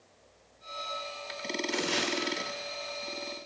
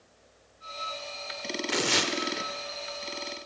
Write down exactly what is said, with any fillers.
(no speech)